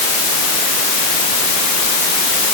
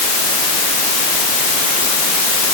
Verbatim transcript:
(no speech)